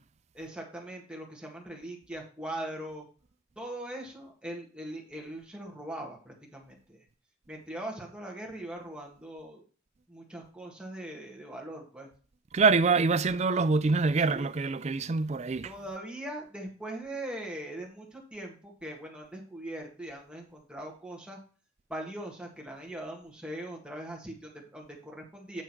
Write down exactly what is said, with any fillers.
exactamente lo que se llaman reliquias, cuadros, todo eso, él, él, él se los robaba prácticamente. Mientras iba avanzando la guerra, iba robando muchas cosas de, de, de valor, pues. Claro, iba, iba haciendo los botines de guerra, lo que, lo que dicen por ahí. Todavía, después de, de mucho tiempo, que bueno, han descubierto y han encontrado cosas valiosas que la han llevado a museos, otra vez a sitios donde, donde correspondían,